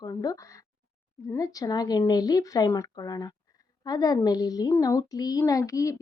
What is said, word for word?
ಹಾಕ್ಕೊಂಡು ಇದನ್ನು ಚೆನ್ನಾಗಿ ಎಣ್ಣೆಯಲ್ಲಿ ಫ್ರೈ ಮಾಡ್ಕೊಳ್ಳೋಣ. ಅದಾದಮೇಲೆ ಇಲ್ಲಿ ನಾವು ಕ್ಲೀನಾಗಿ